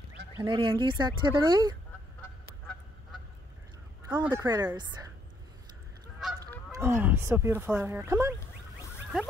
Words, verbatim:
Canadian geese activity. Oh, the critters. Oh, so beautiful out here. Come on. Come on.